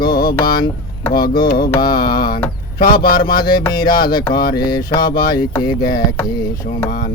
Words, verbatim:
ভগবান ভগবান সবার মাঝে বিরাজ করে, সবাইকে দেখে সমান।